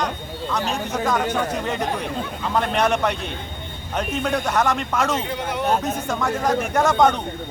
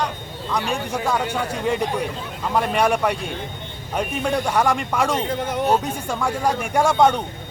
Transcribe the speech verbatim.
आम्ही दुसरं आरक्षणाची वेळ देतोय, आम्हाला मिळालं पाहिजे. अल्टिमेट ह्याला आम्ही पाडू, ओबीसी समाजाला नेत्याला पाडू,